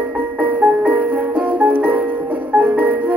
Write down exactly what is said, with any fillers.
(no speech)